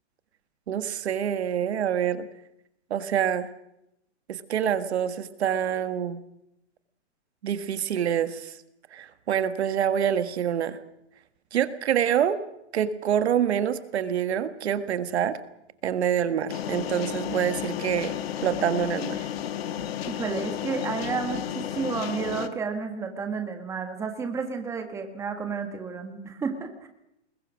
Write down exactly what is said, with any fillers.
No sé, ¿eh? A ver, o sea, es que las dos están difíciles. Bueno, pues ya voy a elegir una. Yo creo que corro menos peligro, quiero pensar, en medio del mar. Entonces voy a decir que flotando en el mar. Híjole, es que a mí me da muchísimo miedo quedarme flotando en el mar. O sea, siempre siento de que me va a comer un tiburón.